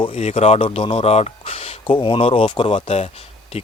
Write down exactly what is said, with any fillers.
एक राड और दोनों राड को ऑन और ऑफ करवाता है। ठीक